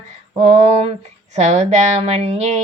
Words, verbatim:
ఓం సౌదామన్యే